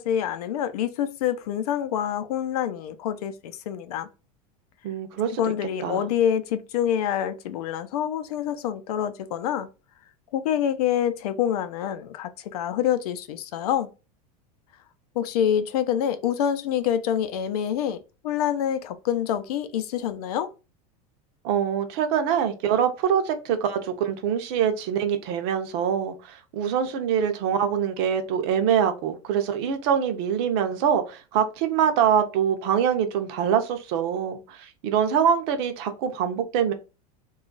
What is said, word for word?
하지 않으면 리소스 분산과 혼란이 커질 수 있습니다. 음, 그럴 수도 직원들이 있겠다. 어디에 집중해야 할지 몰라서 생산성이 떨어지거나 고객에게 제공하는 가치가 흐려질 수 있어요. 혹시 최근에 우선순위 결정이 애매해 혼란을 겪은 적이 있으셨나요? 어, 최근에 여러 프로젝트가 조금 동시에 진행이 되면서 우선순위를 정하고는 게 또 애매하고, 그래서 일정이 밀리면서 각 팀마다 또 방향이 좀 달랐었어. 이런 상황들이 자꾸 반복되면